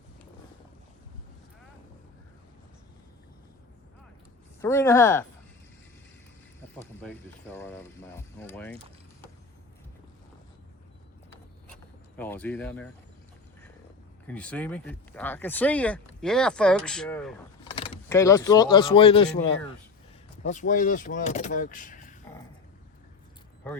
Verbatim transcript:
Three and a half. That fucking bait just fell right out of his mouth. Oh, Wayne. Oh, is he down there? Can you see me? I can see you. Yeah, folks. Okay, let's let's weigh this one up. Let's weigh this one up, folks. Hurry.